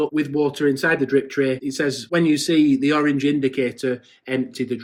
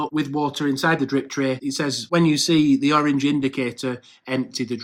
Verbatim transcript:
with water inside the drip tray. It says when you see the orange indicator empty, the